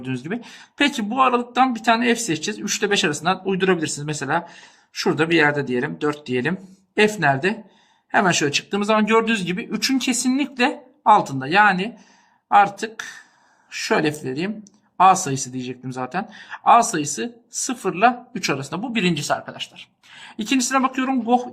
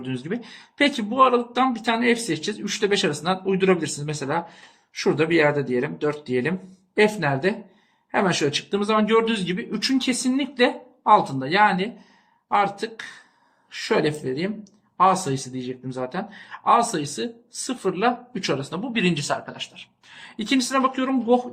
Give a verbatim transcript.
Gördüğünüz gibi. Peki bu aralıktan bir tane f seçeceğiz. üç ile beş arasından uydurabilirsiniz. Mesela şurada bir yerde diyelim. dört diyelim. F nerede? Hemen şöyle çıktığımız zaman gördüğünüz gibi üçün kesinlikle altında. Yani artık şöyle f vereyim. A sayısı diyecektim zaten. A sayısı sıfır ile üç arasında. Bu birincisi arkadaşlar. İkincisine bakıyorum. Goh